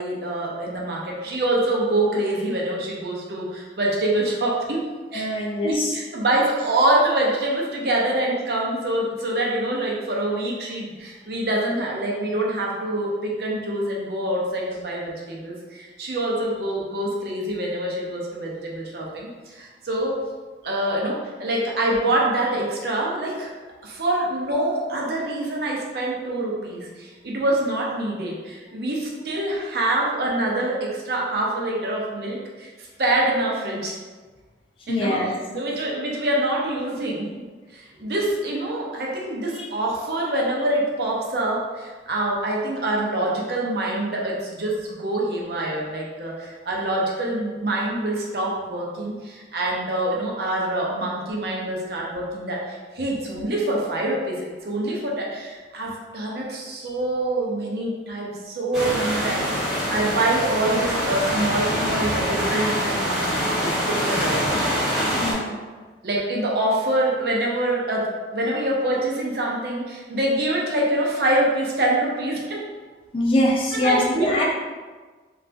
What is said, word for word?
uh, in the market. She also go crazy whenever she goes to vegetable shopping. Uh, She yes. buys all the vegetables together and comes, so so that you know, like for a week, she we doesn't have, like we don't have to pick and choose and go outside to buy vegetables. She also go goes crazy whenever she goes to vegetable shopping. So uh, you know, like I bought that extra, like for no other reason. I spent two rupees. It was not needed. We still have another extra half a liter of milk spared in our fridge, you know, Yes. which we- which we are not using. This, you know, I think this offer, whenever it pops up, uh, I think our logical mind, uh, it's just go haywire. Like uh, our logical mind will stop working, and uh, you know, our uh, monkey mind will start working. That hey, it's only for five rupees. It's only for that. I've done it so many times, so many times. I buy all this uh, small different like in the offer, whenever uh, whenever you're purchasing something, they give it like, you know, five rupees, ten rupees. Yes, And yes. I, Yeah,